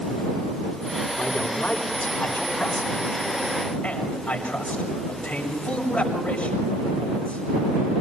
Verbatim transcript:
By your right, I shall trust you, and I trust obtain full reparation.